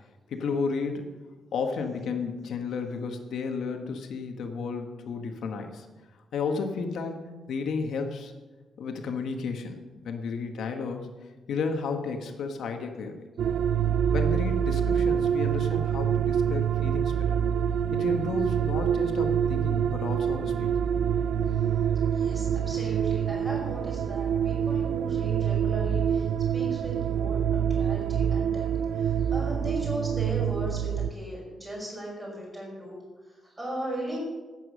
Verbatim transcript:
People who read often become gentler because they learn to see the world through different eyes. I also feel that reading helps with communication. When we read dialogues, we learn how to express idea clearly. When we read descriptions, we understand how to describe feelings better. It improves not just our thinking but also our speaking. Yes, absolutely. I have noticed that people who read regularly speaks with more uh, clarity and depth. Uh, they chose their words with a care, just like a written do. Uh, reading